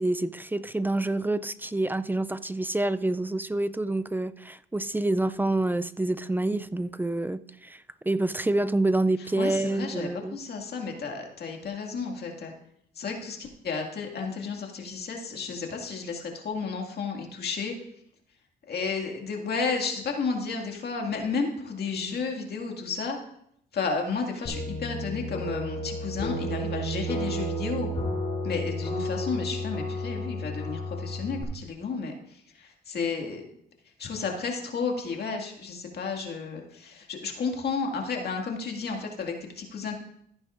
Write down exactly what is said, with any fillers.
Et c'est très, très dangereux, tout ce qui est intelligence artificielle, réseaux sociaux et tout. Donc, heu, aussi, les enfants, heu, c'est des êtres naïfs, donc heu, ils peuvent très bien tomber dans des Ouais, c'est vrai, pièges, j'avais pas heu pensé à ça, mais tu as tu as hyper raison, en fait. C'est vrai que tout ce qui est inté intelligence artificielle, c je sais pas si je laisserais trop mon enfant y toucher et des ouais, je sais pas comment dire, des fois, mê même pour des jeux vidéo, tout ça, enfin, moi, des fois, je suis hyper étonnée comme, heu, mon petit cousin, il arrive à gérer les jeux vidéo, mais d'une façon, mais je suis là: «Mais purée, lui, il va devenir professionnel quand il est grand», mais c'est je trouve ça presse trop, puis ouais, je je sais pas, je je je comprends. Après, ben, comme tu dis, en fait, avec tes petits cousins